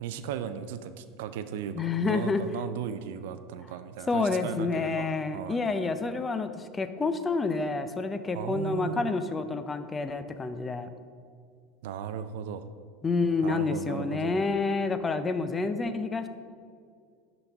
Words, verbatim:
西海岸に移ったきっかけというか、ななどういう理由があったのかみたいな話そうです近いんだけれどね。いやいや、それはあの私結婚したので、それで結婚の、まあ彼の仕事の関係でって感じで。なるほど。うん、なるほど、なんですよなるほど。ね。だからでも全然東